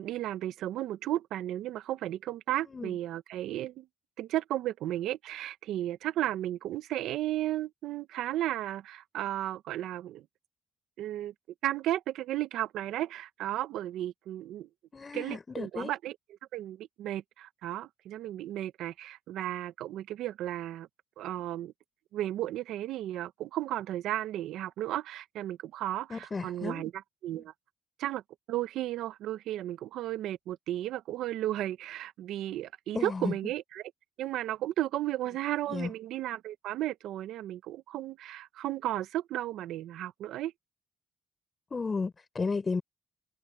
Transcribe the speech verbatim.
đi làm về sớm hơn một chút và nếu như mà không phải đi công tác Ừm. vì, ờ, cái tính chất công việc của mình ấy, thì chắc là mình cũng sẽ, ưm, khá là, ờ, gọi là, ừm, cam kết với cái cái lịch học này đấy. Đó, bởi vì, ừm, ừm, cái lịch À, được quá đấy. bận ấy, khiến cho mình bị mệt, đó, khiến cho mình bị mệt này. Và cộng với cái việc là, ờ, về muộn như thế thì, ờ, cũng không còn thời gian để học nữa, nên là mình cũng khó. Vất vả Còn ngoài lắm. ra thì, ờ, chắc là cũng đôi khi thôi, đôi khi là mình cũng hơi mệt một tí và cũng hơi lười vì ý thức của mình ấy, đấy. Nhưng mà nó cũng từ công việc mà ra thôi, vì Hiểu. mình đi làm về quá mệt rồi nên là mình cũng không không còn sức đâu mà để mà học nữa ấy. Ừm, cái này thì